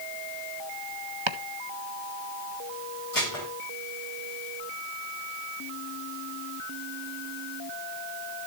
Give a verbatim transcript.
(no speech)